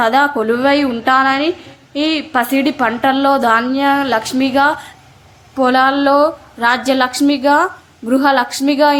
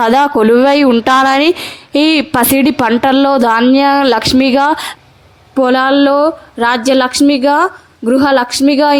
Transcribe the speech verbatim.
సదా కొలువై ఉంటానని ఈ పసిడి పంటల్లో ధాన్య లక్ష్మిగా, పొలాల్లో రాజ్యలక్ష్మిగా, గృహలక్ష్మిగా